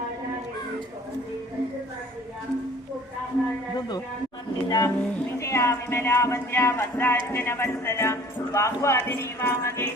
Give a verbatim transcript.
Vijaya വിമലാവന്യ വത്സാർജന Vatsala ബാഹുവാദിനി മാമകേ